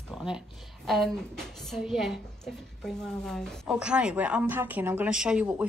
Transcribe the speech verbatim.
put on it. Um, so yeah, definitely bring one of those. Okay, we're unpacking. I'm going to show you what we've